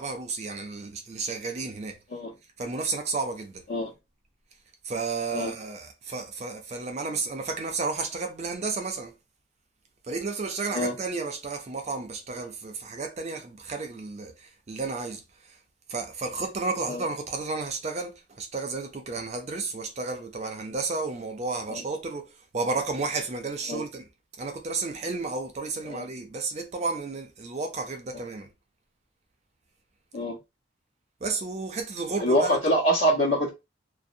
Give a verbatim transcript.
روسي يعني اللي شغالين هناك. اه فالمنافسه هناك صعبه جدا. اه ف... اه ف... ف... فلما انا مس... انا فاكر نفسي هروح اشتغل بالهندسه مثلا، فلقيت نفسي بشتغل حاجات اه تانية، بشتغل في مطعم، بشتغل في, في حاجات تانية خارج ال- اللي انا عايزه. ف... فالخطه اللي انا كنت حاططها، اه انا كنت حاططها انا هشتغل هشتغل زي ما انت بتقول كده، انا هدرس واشتغل تبع الهندسه والموضوع هبقى اه شاطر وهبقى رقم واحد في مجال اه الشغل. كان انا كنت راسم حلم او طريق سلم اه عليه، بس لقيت طبعا ان الواقع غير ده اه تماما. اه بس وحته الغربه الواقع بقى. طلع اصعب مما كنت